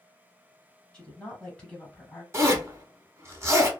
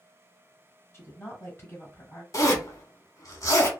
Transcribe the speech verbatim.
She did not like to give up her art.